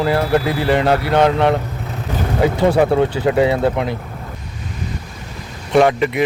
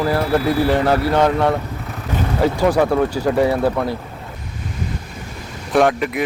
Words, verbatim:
ਗੱਡੀ ਦੀ ਲੈਣ ਆ ਗਈ ਨਾਲ ਨਾਲ ਇੱਥੋਂ ਸਤਲੁਜ 'ਚ ਛੱਡਿਆ ਜਾਂਦਾ ਪਾਣੀ। Flood gate